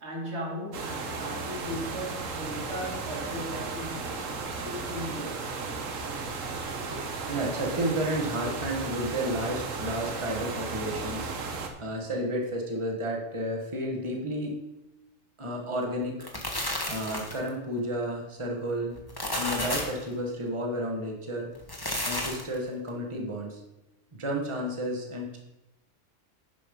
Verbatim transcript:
and Shahu and Karthik Kirkar Pulisar also acting in India. Yeah, Chhattisgarh and Jharkhand with their large, large tribal populations uh, celebrate festivals that uh, feel deeply uh, organic. Uh, Karam Puja, Sargul, and Madai festivals revolve around nature, ancestors, and community bonds. Drum chances and